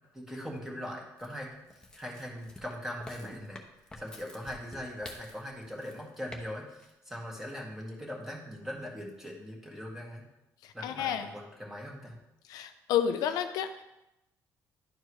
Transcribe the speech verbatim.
những cái khung kim loại có hai hai thanh cong cong hai mảng này, xong kiểu có hai cái dây và hay có hai cái chỗ để móc chân nhiều ấy, xong nó sẽ làm với những cái động tác nhìn rất là uyển chuyển như kiểu yoga. Nó có phải là À, một cái máy không ta? ừ, có nó cái